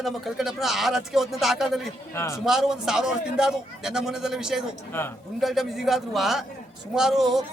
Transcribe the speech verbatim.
ನಮ್ಮ ಕಲ್ಕಡಪುರ ಆ ರಾಜಕೀಯ ಹೋದಂತ ಆ ಕಾಲದಲ್ಲಿ ಸುಮಾರು ಒಂದು ಸಾವಿರ ವರ್ಷದಿಂದ ಅದು ಜನ ಮನದಲ್ಲಿ ವಿಷಯ ಇದು ಉಂಡಲ್ ಟೈಮ್ ಈಗಾದ್ರೂ ಸುಮಾರು